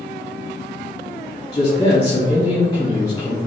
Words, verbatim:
Just this, some Indian canoes came